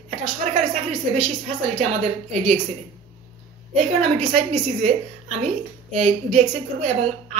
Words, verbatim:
একটা সরকারি চাকরির চেয়ে বেশি ফ্যাসিলিটি আমাদের এই ডিএক্সএনে। এই কারণে আমি ডিসাইড নিয়েছি যে আমি এই ডিএক্সএন করবো এবং